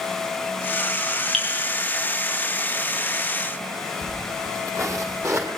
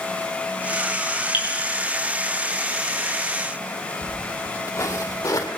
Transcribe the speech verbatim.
(no speech)